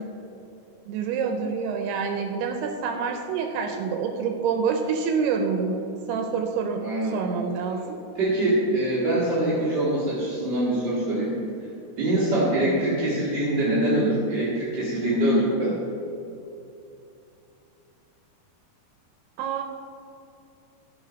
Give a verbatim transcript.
Duruyor, duruyor. Yani, bir de mesela sen varsın ya karşımda, oturup bomboş düşünmüyorum bunu. Sana soru soru Aynen. sormam lazım. e, ben sana ipucu olması açısından bir soru sorayım. Bir insan elektrik kesildiğinde neden ölür? Elektrik kesildiğinde öldür de. A!